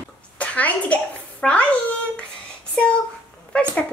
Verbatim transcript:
Time to get frying. So first step